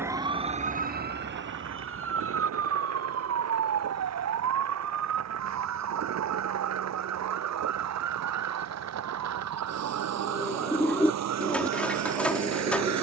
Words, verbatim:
(no speech)